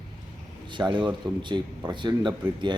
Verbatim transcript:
शाळेवर तुमची प्रचंड प्रीती आहे.